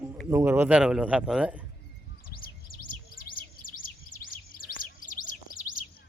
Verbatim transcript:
ડુંગર વધારે ઓલો થતો હોય.